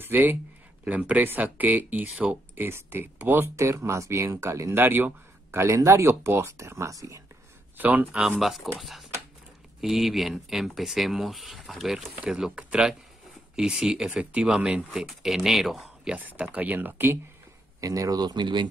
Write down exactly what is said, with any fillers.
de la empresa que hizo este póster, más bien calendario, calendario póster más bien. Son ambas cosas. Y bien, empecemos a ver qué es lo que trae. Y sí, efectivamente, enero, ya se está cayendo aquí, enero dos mil